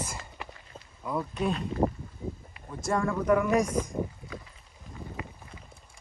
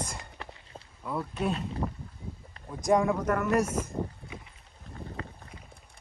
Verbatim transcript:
Oke, hujan udah putaran guys.